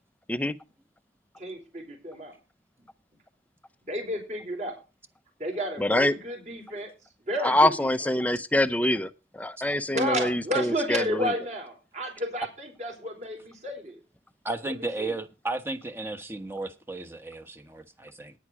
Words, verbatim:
Mm-hmm. Teams figured them out. They've been figured out. They got a but very good defense. Very I also ain't seen their schedule either. I ain't seen none of these teams' schedule. Let's look at it right either. now, because I, I think that's what made me say this. I think the A F, I think the N F C North plays the A F C North. I think